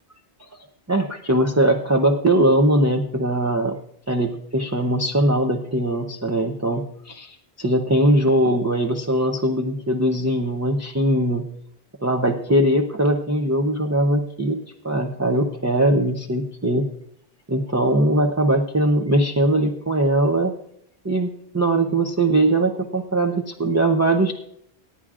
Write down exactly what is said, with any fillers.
É, porque você acaba apelando, né, para ali pra questão emocional da criança, né? Então, você já tem um jogo, aí você lança um brinquedozinho, um lanchinho, ela vai querer porque ela tem jogo, jogava aqui, tipo, ah, cara, eu quero, não sei o quê. Então, vai acabar querendo, mexendo ali com ela e na hora que você vê, já vai ter comprado, se bobear, vários.